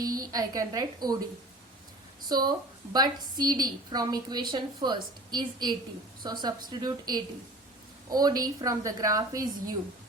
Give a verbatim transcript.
I can write O D. So, but C D from equation first is eighty. So, substitute eighty. O D from the graph is U.